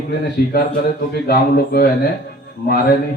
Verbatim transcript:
સ્વીકાર કરે તો બી ગામ લોકો એને મારે નહીં.